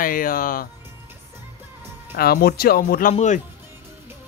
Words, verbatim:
này uh, uh, một triệu một trăm năm mươi.